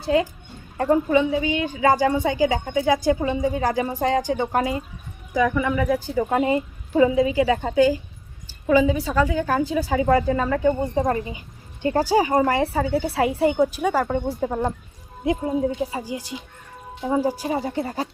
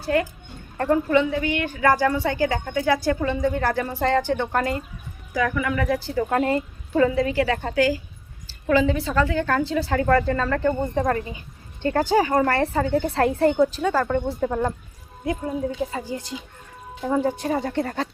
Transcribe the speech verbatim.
এখন ফুলনদেবীর রাজামশাইকে দেখাতে যাচ্ছে। ফুলনদেবীর রাজামশাই আছে দোকানে, তো এখন আমরা যাচ্ছি দোকানে ফুলনদেবীকে দেখাতে। ফুলনদেবী সকাল থেকে কাঁদছিল শাড়ি পরার জন্য, আমরা কেউ বুঝতে পারিনি, ঠিক আছে। ওর মায়ের শাড়ি থেকে সাই সাই করছিল, তারপরে বুঝতে পারলাম, দিয়ে ফুলনদেবীকে সাজিয়েছি। এখন যাচ্ছে রাজাকে দেখাতে।